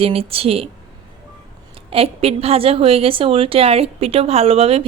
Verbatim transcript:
ভেজে নিচ্ছি। এক পিঠ ভাজা হয়ে গেছে, উল্টে আরেক পিঠও ভালোভাবে